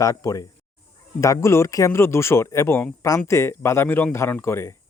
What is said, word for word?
দাগ পড়ে। দাগগুলোর কেন্দ্র ধূসর এবং প্রান্তে বাদামি রং ধারণ করে।